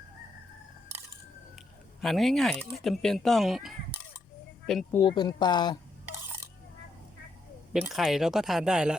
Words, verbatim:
หาง่ายๆไม่จำเป็นต้องเป็นปูเป็นปลาเป็นไข่เราก็ทานได้ละ